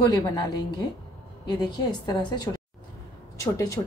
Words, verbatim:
गोले बना लेंगे। ये देखिए इस तरह से छोटे छोटे छोटे